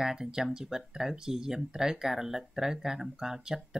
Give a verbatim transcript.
การចិញ្ចឹมជីវិតត្រូវជាយាមត្រូវការរលឹកត្រូវការនំកល់ចិត្ត